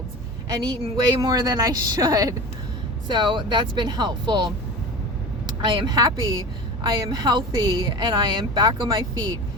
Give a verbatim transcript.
and eaten way more than I should. So that's been helpful. I am happy, I am healthy, and I am back on my feet.